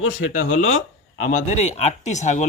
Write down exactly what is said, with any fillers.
সেটা হলো আমাদের এই আটটি ছাগল